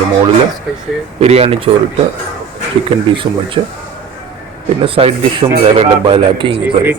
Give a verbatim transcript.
മുകളിൽ ബിരിയാണി ചോറിട്ട് ചിക്കൻ പീസും വെച്ച് പിന്നെ സൈഡ് ഡിഷും വേറെ ഡബ്ബയിലാക്കി ഇങ്ങനെ തരും.